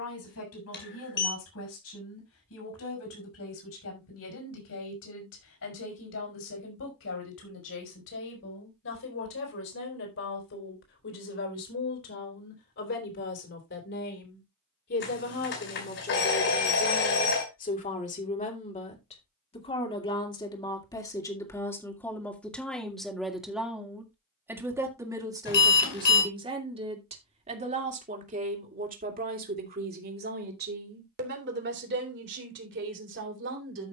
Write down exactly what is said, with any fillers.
eyes affected not to hear the last question, he walked over to the place which Campany had indicated, and taking down the second book, carried it to an adjacent table. Nothing whatever is known at Barthorpe, which is a very small town, of any person of that name. He had never heard the name of John Goldman, so far as he remembered. The coroner glanced at a marked passage in the personal column of the Times and read it aloud, and with that the middle stage of the proceedings ended, and the last one came, watched by Bryce with increasing anxiety. Remember the Macedonian shooting case in South London?